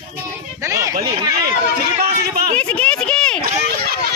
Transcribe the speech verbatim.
Dali. Oh, balik. Sige pa, sige pa. Sige, sige, sige.